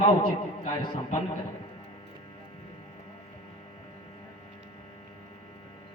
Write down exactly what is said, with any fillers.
उचित कार्य संपन्न करें।